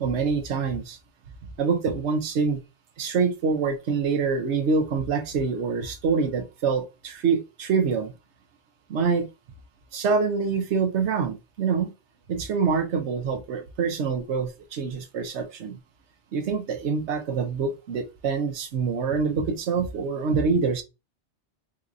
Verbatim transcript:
Oh, many times. A book that once seemed straightforward can later reveal complexity or a story that felt tri- trivial might suddenly feel profound. You know, it's remarkable how per- personal growth changes perception. Do you think the impact of a book depends more on the book itself or on the readers?